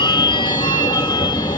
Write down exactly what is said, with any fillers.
(no speech)